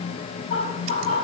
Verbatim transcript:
(no speech)